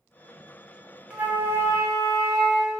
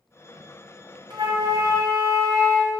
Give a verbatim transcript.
(no speech)